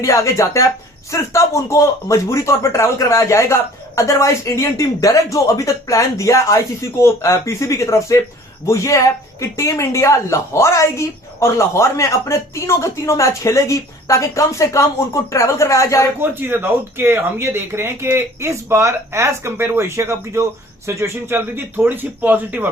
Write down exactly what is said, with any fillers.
India आगे जाता है सिर्फ तब उनको मजबूरी तौर पर ट्रैवल करवाया जाएगा, अदरवाइज इंडियन टीम डायरेक्ट जो अभी तक प्लान दिया है आईसीसी को पीसीबी की तरफ से वो ये है कि टीम इंडिया लाहौर आएगी और लाहौर में अपने तीनों के तीनों मैच खेलेगी ताकि कम से कम उनको ट्रैवल करवाया जाए। एक और चीज है दाऊद के हम ये देख रहे हैं कि इस बार एज कंपेयर वो एशिया कप की जो सिचुएशन चल रही थी थोड़ी सी पॉजिटिव